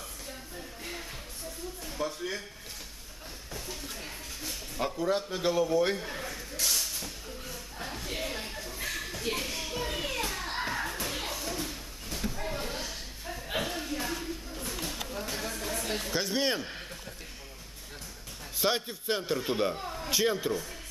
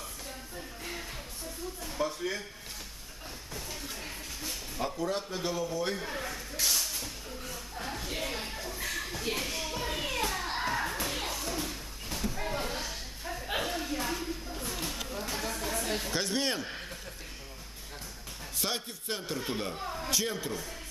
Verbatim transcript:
Пошли. Аккуратно головой. Казьмин, станьте в центр туда, к центру.